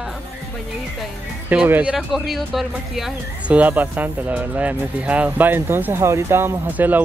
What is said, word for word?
bañadita y sí, ya hubiera corrido todo el maquillaje. Suda bastante, la verdad, ya me he fijado. Va, entonces ahorita vamos a hacer la